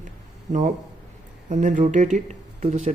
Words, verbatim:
knob and then rotate it to the center.